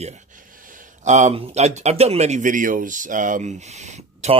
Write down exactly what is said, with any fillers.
Yeah. Um, I, I've done many videos um, talking